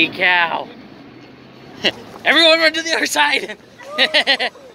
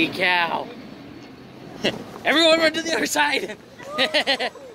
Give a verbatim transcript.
Cow. Everyone run to the other side.